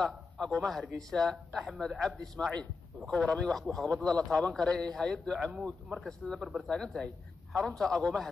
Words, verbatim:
agoomaha Hargeysa Axmed Cabdi Ismaaciil wuxuu ka waramay wax ku qabadada la taaban kara ee hay'adda Amuud markasta la barbar taagan tahay xarunta agoomaha